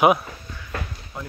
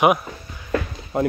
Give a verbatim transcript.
छ अनि